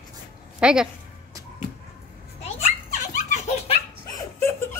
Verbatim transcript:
tiger